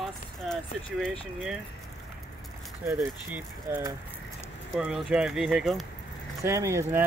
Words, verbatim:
Uh, situation here. It's a rather cheap uh, four-wheel drive vehicle. Sammy is an